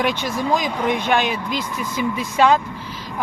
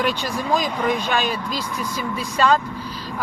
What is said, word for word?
До речі, зимою проїжджає двісті сімдесят